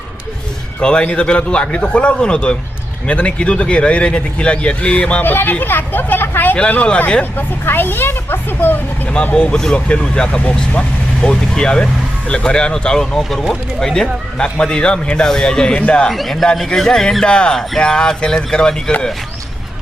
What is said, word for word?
કવાય નહીં તો પેલા તું આંગળી તો ખોલાવતો નતો એમ. મેં તને કીધું તો કે રહી રહીને તીખી લાગી એટલી એમાં બધી પેલા ન લાગે એમાં બહુ બધું લખેલું છે આખા બોક્સમાં બહુ તીખી આવે એટલે ઘરે આનો ચાળો ન કરવો કહી દે. નાકમાંથી જામ હેંડા વયા જાય હેંડા હેંડા નીકળી જાય હેંડા આ ચેલેન્જ કરવા નીકળે.